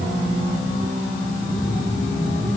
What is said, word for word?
(no speech)